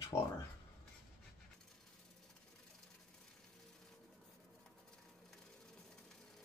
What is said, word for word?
Water.